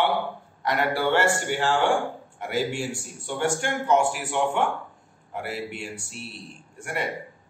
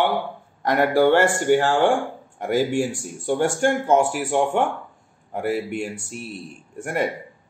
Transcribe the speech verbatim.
and at the west we have a Arabian Sea. So western coast is of a Arabian Sea, isn't it?